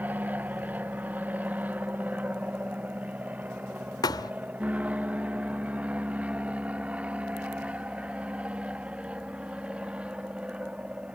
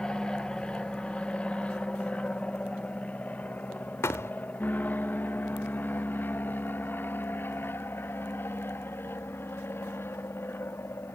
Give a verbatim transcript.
(no speech)